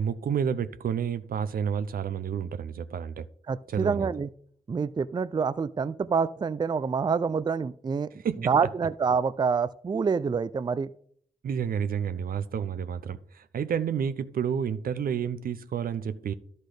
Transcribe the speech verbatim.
ముక్కు మీద పెట్టుకొని పాస్ అయిన వాళ్ళు చాలా మంది గూడా ఉంటారండి చెప్పాలంటే ఖచ్చితంగా చదువనేది. అండి. మీరు చెప్పినట్లు అసలు టెన్త్ పాస్ అంటేనే ఒక మహాసముద్రాన్ని ఏ దాటినట్టు ఆ ఒక స్కూల్ ఏజ్‌లో అయితే మరి. నిజంగా. నిజంగా అండి. వాస్తవం అది మాత్రం. అయితే అండి మీకిప్పుడు ఇంటర్‌లో ఏం తీసుకోవాలని చెప్పి